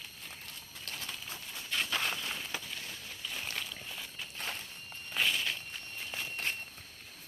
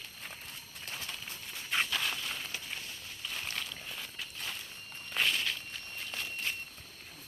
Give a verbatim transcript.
(no speech)